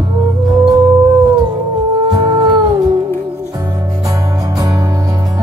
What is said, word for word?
(no speech)